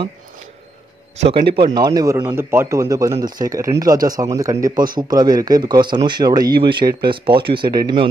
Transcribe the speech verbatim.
So கண்டிப்பாக நான் இவரன் வந்து பாட்டு வந்து பார்த்தீங்கன்னா இந்த ரெண்டு ராஜா சாங் வந்து கண்டிப்பாக சூப்பராகவே இருக்குது. பிகாஸ் தனுஷோட evil shade plus positive shade ரெண்டுமே